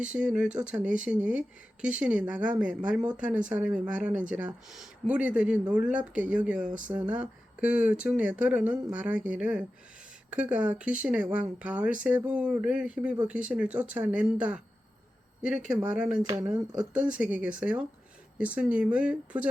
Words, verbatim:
귀신을 쫓아내시니 귀신이 나가매 말 못하는 사람이 말하는지라. 무리들이 놀랍게 여겼으나 그 중에 더러는 말하기를 그가 귀신의 왕 바알세불을 힘입어 귀신을 쫓아낸다. 이렇게 말하는 자는 어떤 색이겠어요? 예수님을 부정